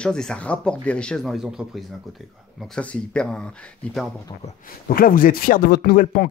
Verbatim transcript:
et ça rapporte des richesses dans les entreprises d'un côté, quoi. Donc ça, c'est hyper, hyper important, quoi. Donc là, vous êtes fiers de votre nouvelle pancarte.